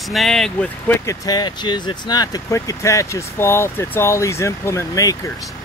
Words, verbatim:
snag with quick attaches. It's not the quick attaches fault, it's all these implement makers.